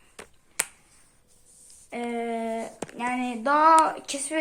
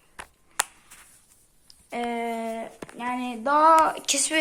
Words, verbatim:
Ee, yani daha keşfe